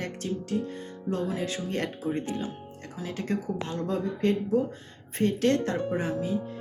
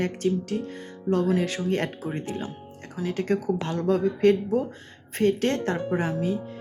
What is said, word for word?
এক চিমটি লবণের সঙ্গে অ্যাড করে দিলাম। এখন এটাকে খুব ভালোভাবে ফেটবো, ফেটে তারপর আমি